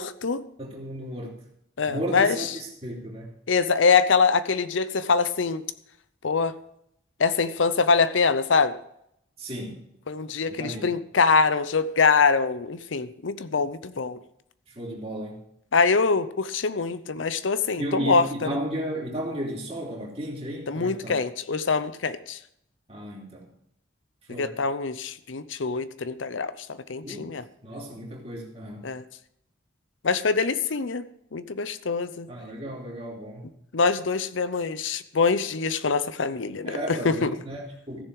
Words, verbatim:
morto. Tá todo mundo morto. É, morto mas... é sempre respeito, né? É aquela, aquele dia que você fala assim, pô, essa infância vale a pena, sabe? Sim. Foi um dia que eles brincaram, jogaram, enfim, muito bom, muito bom. Show de bola, hein? Aí eu curti muito, mas tô assim, tô e, morta. E tava, um dia, e tava um dia de sol, tava quente aí? Tá muito tava? quente, hoje tava muito quente. Ah, então. Show. Devia estar uns vinte e oito, trinta graus, tava quentinho mesmo. Nossa, muita coisa. Uhum. É. Mas foi delicinha, muito gostoso. Ah, legal, legal, bom. Nós dois tivemos bons dias com a nossa família, né? É, né? Tipo...